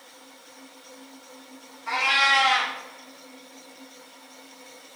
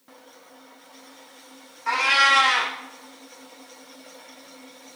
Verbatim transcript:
(no speech)